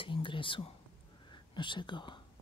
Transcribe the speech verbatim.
ingresu naszego